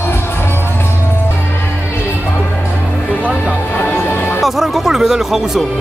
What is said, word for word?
아, 사람이 거꾸로 매달려 가고 있어.